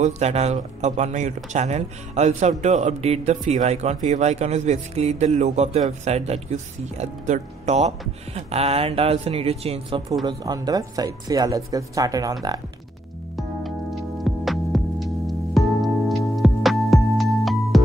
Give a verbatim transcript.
that are up on my YouTube channel. I also have to update the favicon. Favicon is basically the logo of the website that you see at the top, and I also need to change some photos on the website. So yeah, let's get started on that.